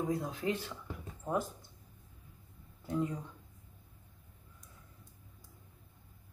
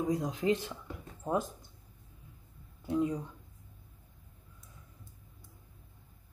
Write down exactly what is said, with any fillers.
bit of it first, then you